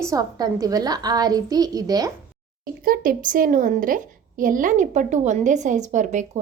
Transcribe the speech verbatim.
Soft ಅಂತೀವಲ್ಲ ಆ ರೀತಿ ಇದೆ. ಚಿಕ್ಕ ಟಿಪ್ಸ್ ಏನು ಅಂದರೆ ಎಲ್ಲ ನಿಪ್ಪಟ್ಟು ಒಂದೇ ಸೈಜ್ ಬರಬೇಕು